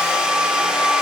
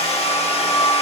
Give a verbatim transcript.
(no speech)